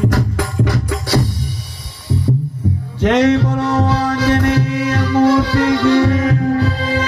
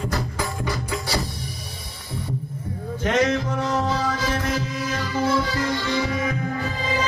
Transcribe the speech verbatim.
जय बोलो आंजनेय मूर्ति की।